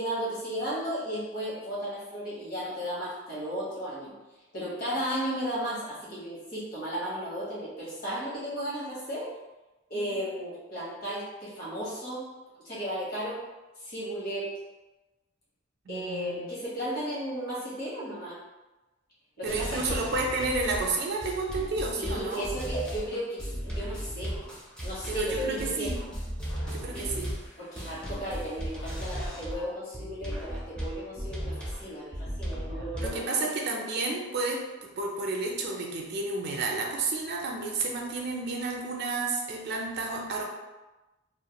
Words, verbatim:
llegando, te sigue dando y después botan las flores y ya no te da más hasta el otro año. Pero cada año me da más, así que yo insisto, mala mano no debo tener. Pero ¿sabes lo que tengo ganas de hacer? Eh, plantar este famoso, o sea que vale caro, cibulet, eh, que se plantan en maceteros nomás. Lo Pero incluso lo puedes tener en la cocina, tengo entendido, ¿sí o no? Eso que yo creo que, yo no sé, no sé. Pero yo creo que sí, yo creo que sí. Porque es harto caro, me encanta la de huevo con cibulet, la de pollo con cibulet, me fascina, me fascina. Lo que pasa es que también puedes, por, por el hecho de que tiene humedad en la cocina, también se mantienen bien algunas eh, plantas